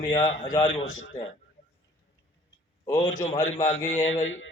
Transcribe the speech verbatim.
या हजार हो सकते हैं। और जो हमारी मांगे हैं भाई